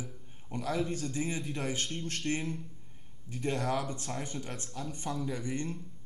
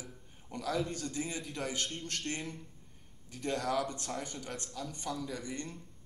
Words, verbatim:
und all diese Dinge, die da geschrieben stehen, die der Herr bezeichnet als Anfang der Wehen.